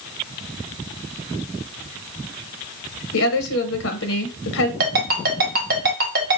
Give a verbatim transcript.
The other two of the company, the pe